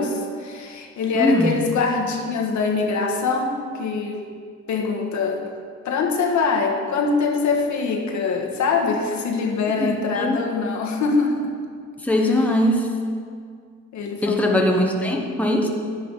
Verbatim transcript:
Ele era aqueles guardinhas da imigração que pergunta: pra onde você vai? Quanto tempo você fica? Sabe? Se libera a entrada ou não. Sei demais. Ele Ele falou. trabalhou muito tempo com isso?